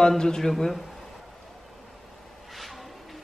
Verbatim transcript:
만들어주려고요.